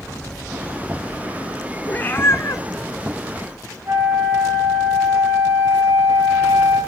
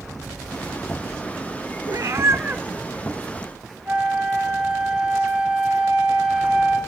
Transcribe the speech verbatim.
(no speech)